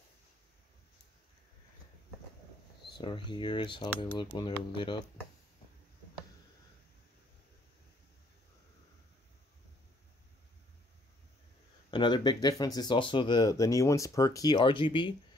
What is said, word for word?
So here is how they look when they're lit up. Another big difference is also the, the new one's per key R G B.